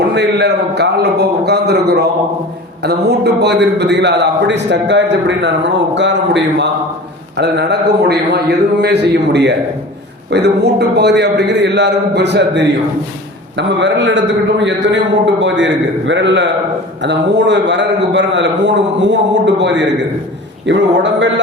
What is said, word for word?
ஒண்ணு இல்லை, நம்ம காலில் போ உட்கார்ந்து இருக்கிறோம், அந்த மூட்டு பகுதி பார்த்தீங்களா, அது அப்படி ஸ்டக் ஆயிடுச்சு அப்படின்னு நம்மளால உட்கார முடியுமா அல்லது நடக்க முடியுமா? எதுவுமே செய்ய முடியாது. இப்போ இது மூட்டு பகுதி அப்படிங்கிறது எல்லாருக்கும் பெருசா தெரியும். நம்ம விரல் எடுத்துக்கிட்டோம், எத்தனையோ மூட்டு பகுதி இருக்குது. விரல்ல அந்த மூணு விரல் இருக்கு பாருங்க, அதுல மூணு மூணு மூட்டு பகுதி இருக்குது. இப்படி உடம்பெல்லாம்